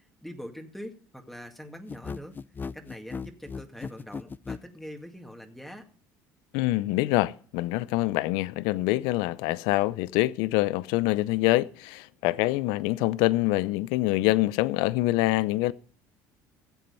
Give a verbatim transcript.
Đi bộ trên tuyết hoặc là săn bắn nhỏ nữa. Cách này á, giúp cho cơ thể vận động và thích nghi với khí hậu lạnh giá. Ừm, mình biết rồi. Mình rất là cảm ơn bạn nha, đã cho mình biết á là tại sao thì tuyết chỉ rơi ở một số nơi trên thế giới và cái mà những thông tin về những cái người dân mà sống ở Himalaya, những cái